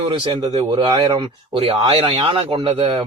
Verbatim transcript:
ஒரு சேர்ந்தது, ஒரு ஆயிரம் ஒரு ஆயிரம் யானை கொண்டது